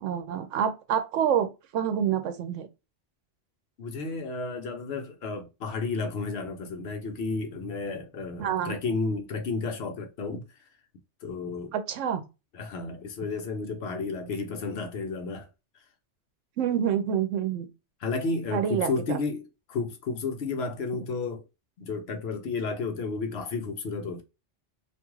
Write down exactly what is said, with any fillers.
अ, आप आपको कहाँ घूमना पसंद है? मुझे अ, ज्यादातर अ, पहाड़ी इलाकों में जाना पसंद है, क्योंकि मैं हाँ। ट्रैकिंग ट्रैकिंग का शौक रखता हूँ। तो अच्छा। हाँ, इस वजह से मुझे पहाड़ी इलाके ही पसंद आते हैं ज्यादा। हम्म हम्म हम्म हम्म हम्म। हालांकि अ, पहाड़ी इलाके खूबसूरती का। की खूब खूबसूरती की बात करूं तो जो तटवर्ती इलाके होते हैं वो भी काफी खूबसूरत होते